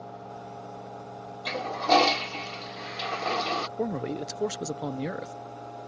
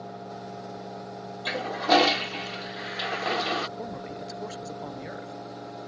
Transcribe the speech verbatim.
Formerly its course was upon the earth.